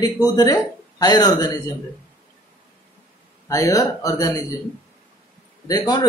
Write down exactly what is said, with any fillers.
कोथरे higher organism रे higher organism रे कोन